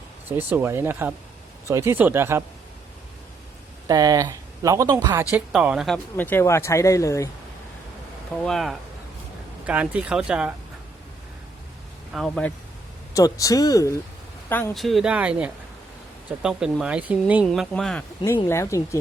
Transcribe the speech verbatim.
สวยๆนะครับสวยที่สุดนะครับแต่เราก็ต้องผ่าเช็คต่อนะครับไม่ใช่ว่าใช้ได้เลยเพราะว่าการที่เขาจะเอาไปจดชื่อตั้งชื่อได้เนี่ยจะต้องเป็นไม้ที่นิ่งมากๆนิ่งแล้วจริงๆ